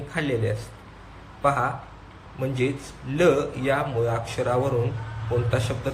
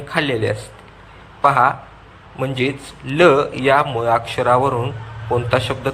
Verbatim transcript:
खाल्लेले असते. पहा, म्हणजेच ल या मुळाक्षरावरून कोणता शब्द